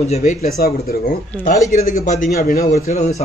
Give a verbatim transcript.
கொஞ்சம் வெயிட்லெஸ்ஸா கொடுத்துருக்கோம். தாளிக்கிறதுக்கு பாத்தீங்க அப்படின்னா ஒரு சில வந்து